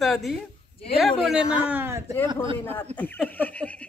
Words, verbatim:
माता दी जय भोलेनाथ जय भोलेनाथ।